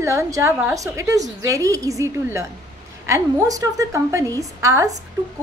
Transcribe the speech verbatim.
learn Java, so it is very easy to learn. And most of the companies ask to